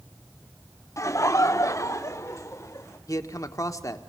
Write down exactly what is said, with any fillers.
He had come across that